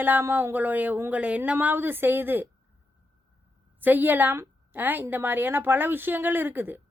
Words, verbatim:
இல்லாம உங்களுடைய உங்களை என்னமாவது செய்து செய்யலாம். இந்த மாதிரியான பல விஷயங்கள் இருக்குது.